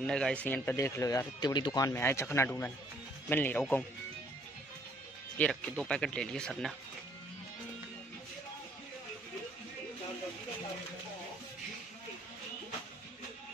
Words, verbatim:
हमने guys scene पे देख लो यार, इतनी बड़ी दुकान में आए चखना ढूंढने, मिल नहीं रहा कहूँ। ये रख के दो पैकेट ले लिए सर ने।